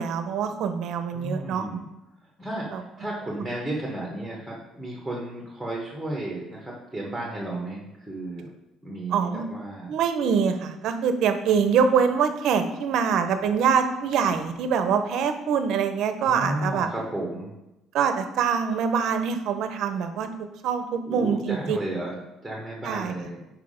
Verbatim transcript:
แล้ว เพราะว่าขนแมวมันอืเยอะเนาะ ม ถ้า แบบ ถ้าขนแมวเยอะขนาดนี้อะครับ มีคนคอยช่วยนะครับ เตรียมบ้านให้เราไหม? คือมีอ๋อ แบบว่า ไม่มีค่ะ ก็คือเตรียมเอง ยกเว้นว่าแขกที่มาอะจะเป็นญาติผู้ใหญ่ที่แบบว่าแพ้ฝุ่น อะไรเงี้ย ก็อ๋อ อาจจะแบบ ครับผม ก็อาจจะจ้างแม่บ้านให้เขามาทำแบบว่าทุกซอกทุกโอมุ้ มจริง จ้างเลยเหรอ? จ้างแม่ๆ ใชบ้่านเลคย ่ะ